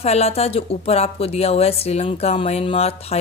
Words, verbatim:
फैला था जो ऊपर आपको दिया हुआ है श्रीलंका, म्यांमार, थाईलैंड